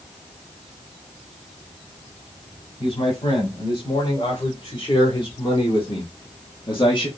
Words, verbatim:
He's my friend, and this morning offered to share his money with me, as I should